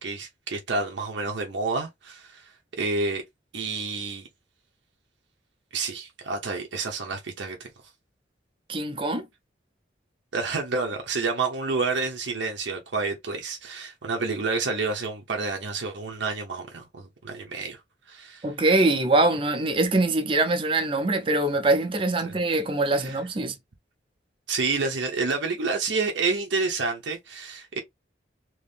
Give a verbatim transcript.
que, que está más o menos de moda. Eh, y sí, hasta ahí. Esas son las pistas que tengo. King Kong. No, no, se llama Un lugar en silencio, A Quiet Place. Una película que salió hace un par de años, hace un año más o menos, un, un año y medio. Ok, wow, no, ni- es que ni siquiera me suena el nombre, pero me parece Sí, interesante como la sinopsis. sí, la, sila- la película sí es, es interesante.